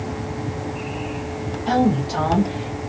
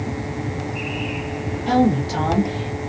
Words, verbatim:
Helmet on